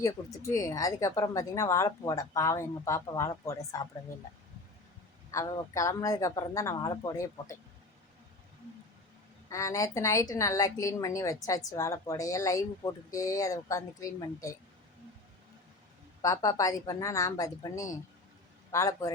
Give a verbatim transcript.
டீயை கொடுத்துட்டு அதுக்கப்புறம் பார்த்திங்கன்னா வாழைப்பூ வடை. பாவம் எங்கள் பாப்பா வாழைப்பூ வடை சாப்பிடவே இல்லை. அவள் கிளம்புனதுக்கப்புறம் தான் நான் வாழைப்பூ வடையே போட்டேன். நேற்று நைட்டு நல்லா க்ளீன் பண்ணி வச்சாச்சு. வாழைப்பூ வடையை லைவ் போட்டுக்கிட்டே அதை உட்காந்து க்ளீன் பண்ணிட்டேன். பாப்பா பாதி பண்ணால் நான் பாதி பண்ணி வாழைப்பூ